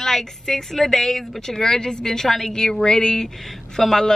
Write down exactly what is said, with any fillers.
like six little days, but your girl just been trying to get ready for my little